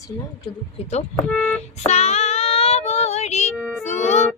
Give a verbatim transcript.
না, একটু দুঃখিত। সাবরি সু